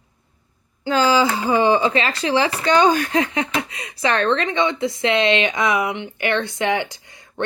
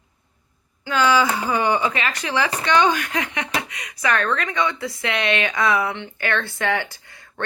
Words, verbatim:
Oh, okay, actually, let's go. Sorry, we're going to go with the Saie um, Air Set